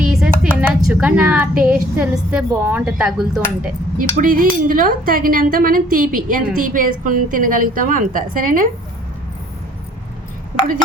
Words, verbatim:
తీసేసి తినచ్చు, కానీ ఆ టేస్ట్ తెలిస్తే బాగుంటుంది తగులుతూ ఉంటే. ఇప్పుడు ఇది ఇందులో తగినంత మనం తీపి ఎంత తీపి వేసుకుని తినగలుగుతామో అంత, సరేనా? ఇప్పుడు